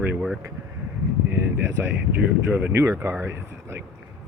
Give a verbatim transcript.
rework, and as I drew, drove a newer car, it's like